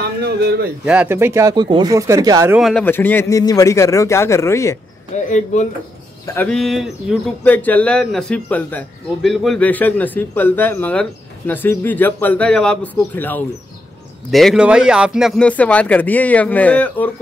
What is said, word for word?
सामने उधर भाई यार आते भाई क्या कोई कोर्स वोर्स करके आ रहे हो, मतलब बछड़ियाँ इतनी इतनी बड़ी कर रहे हो, क्या कर रहे हो ये? एक बोल अभी यूट्यूब पे एक चल रहा है नसीब पलता है, वो बिल्कुल बेशक नसीब पलता है, मगर नसीब भी जब पलता है जब आप उसको खिलाओगे। देख लो भाई आपने अपने उससे बात कर दी है ये अपने और